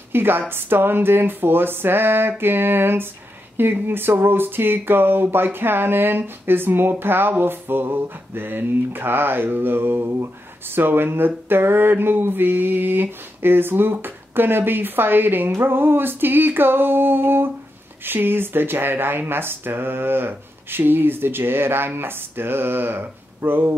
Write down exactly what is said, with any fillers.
He got stunned in four seconds. He, so Rose Tico by canon is more powerful than Kylo. So in the third movie, is Luke gonna be fighting Rose Tico? She's the Jedi Master. She's the Jedi Master. Rose